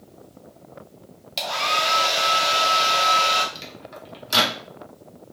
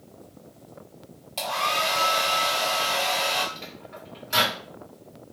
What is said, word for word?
(no speech)